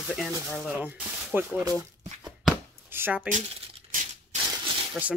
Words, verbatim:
the end of our little quick little shopping for some